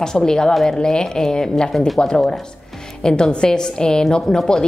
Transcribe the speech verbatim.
estás obligado a verle eh, las veinticuatro horas. Entonces eh, no, no podía